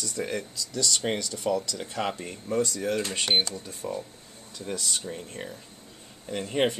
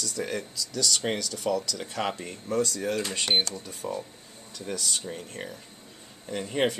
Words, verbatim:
is the, it, this screen is default to the copy. Most of the other machines will default to this screen here. And then here, if you